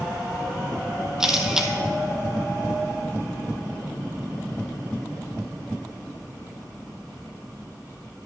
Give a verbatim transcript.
(no speech)